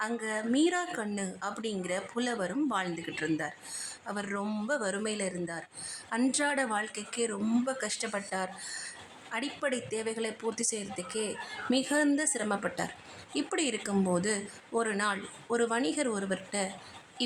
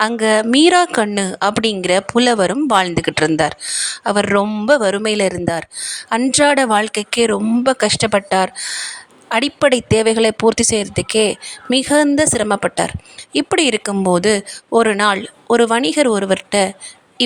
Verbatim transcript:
அங்கே மீரா கண்ணு அப்படிங்கிற புலவரும் வாழ்ந்துக்கிட்டு இருந்தார். அவர் ரொம்ப வறுமையில் இருந்தார். அன்றாட வாழ்க்கைக்கே ரொம்ப கஷ்டப்பட்டார். அடிப்படை தேவைகளை பூர்த்தி செய்கிறதுக்கே மிகுந்த சிரமப்பட்டார். இப்படி இருக்கும்போது ஒரு நாள் ஒரு வணிகர் ஒருவர்கிட்ட